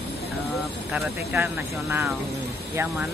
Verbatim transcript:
uh, karateka nasional, hmm. yang mana